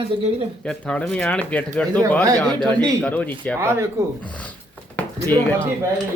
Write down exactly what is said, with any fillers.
ਜੱਗੇ ਵੀਰ ਇਹ ਥਣ ਵੀ ਆਣ ਗਿੱਠ ਗਿੱਠ ਤੋਂ ਬਾਹਰ ਜਾਣ ਦਿਆ ਜੀ ਕਰੋ ਜੀ ਚੈੱਕ ਆ ਵੇਖੋ ਠੀਕ ਹੈ।